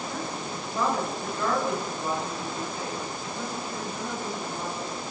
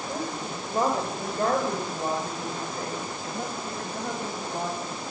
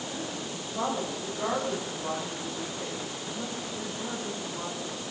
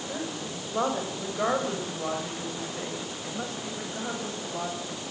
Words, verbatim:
Love it, regardless of what you say.